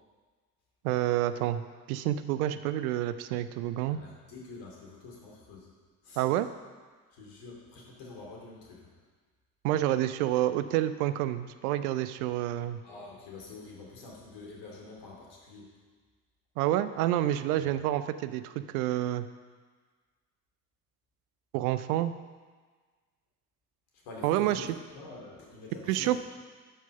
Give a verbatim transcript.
Heu, attends, piscine toboggan, j'ai pas vu le la piscine avec toboggan. Elle a l'air dégueulasse, les photos sont affreuses. Ah ouais? Je te jure. Après, je peux peut-être avoir regardé le même truc, hein. Moi, j'ai regardé sur, heu, hotels point com. J'ai pas regardé sur, heu Ah, ok, bah c'est horrible. En plus, c'est un truc de hébergement par un particulier. ah ouais? Ah non, mais je là, je viens de voir, en fait, il y a des trucs, heu, pour enfants. Je sais pas, les En vrai, photos moi, que je j'ai suis vues, là, euh, ils je mettent suis la plus piscine. chaud